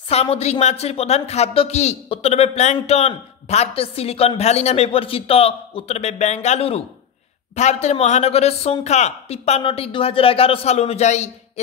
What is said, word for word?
সামুদ্রিক মাছের প্রধান খাদ্য কি? উত্তর হবে প্ল্যাঙ্কটন। ভারতের সিলিকন ভ্যালি নামে পরিচিত, উত্তর হবে বেঙ্গালুরু। ভারতের মহানগরের সংখ্যা তিপ্পান্নটি দু হাজার এগারো সাল অনুযায়ী।